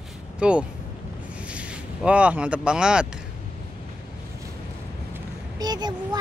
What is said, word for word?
Tuh. Wah, mantap banget.